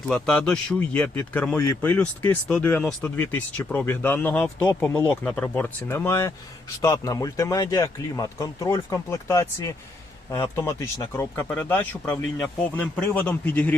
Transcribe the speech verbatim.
та дощу є підкермові пелюстки, сто дев'яносто дві тисячі пробіг даного авто, помилок на приборці немає, штатна мультимедіа, клімат-контроль в комплектації, автоматична коробка передач, управління повним приводом, підігрів